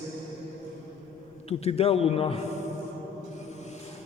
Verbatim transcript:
Тут іде луна.